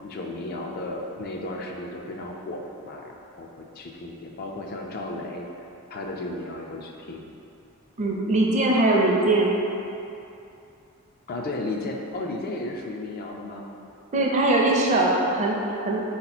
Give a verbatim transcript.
九民谣的那一段时间就非常火啊，我会去听一听，包括像赵雷拍的这个民谣也会去听。嗯，李健还有李健。啊，对，李健，哦，李健也是属于民谣的吗？对，他有一首很很。